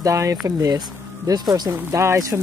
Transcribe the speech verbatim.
dying from this. This person dies from